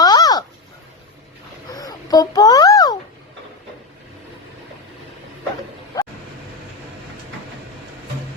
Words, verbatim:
Popo!